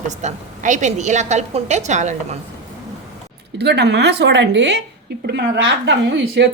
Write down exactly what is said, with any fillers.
ఇస్తాను. అయిపోయింది. ఇలా కలుపుకుంటే చాలండి మనం. ఇదిగోటమ్మా చూడండి, ఇప్పుడు మనం రాద్దాము ఈ చేతి